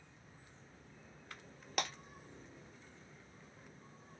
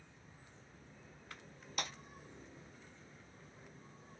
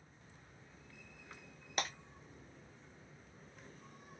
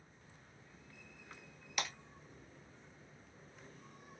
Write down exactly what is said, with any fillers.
(no speech)